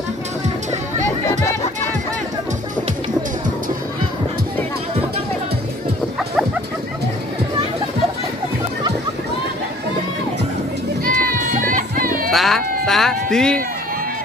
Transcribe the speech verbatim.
Ta ta đi